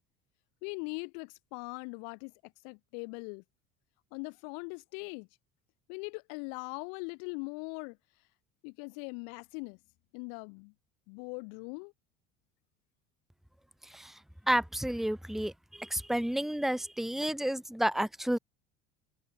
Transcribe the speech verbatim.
We need to expand what is acceptable on the front stage. We need to allow a little more, you can say, messiness in the boardroom. Absolutely. Expanding the stage is the actual